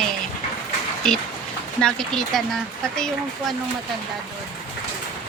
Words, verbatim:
Eh, it, nakikita na. Pati yung upuan ng matanda doon.